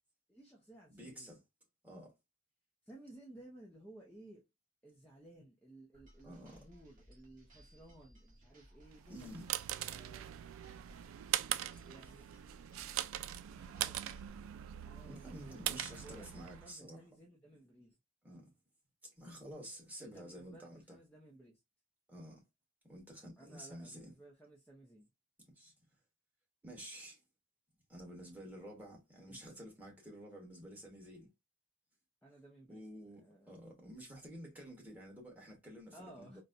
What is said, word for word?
ليه شخصيه عزيزه بيكسب. اه سامي زين دايما اللي هو ايه، الزعلان، المغرور، الخسران، مش عارف ايه مش هختلف معاك الصراحه. سامي زين وده من بريز. اه ما خلاص سيبها زي ما انت عملتها. الخامس ده من بريز. اه وانت خامس سامي زين. خامس سامي زين. ماشي. انا بالنسبه لي الرابع يعني مش هختلف معاك كتير، الرابع بالنسبه لي سامي زين. انا ده من بريز. و... آه مش محتاجين نتكلم كتير يعني، دوبك احنا اتكلمنا في اه